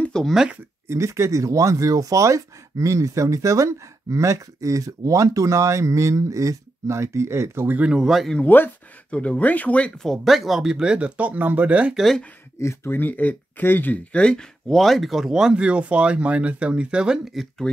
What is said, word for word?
So max in this case is one zero five, min is seventy-seven, max is one twenty-nine, min is ninety-eight. So we're going to write in words. So the range weight for back rugby player, the top number there, okay, is twenty-eight kilograms, okay? Why? Because one zero five minus seventy-seven is twenty.